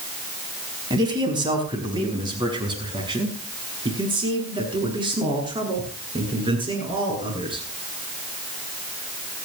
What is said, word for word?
And if he himself could believe in this virtuous perfection, he conceived that there would be small trouble in convincing all others.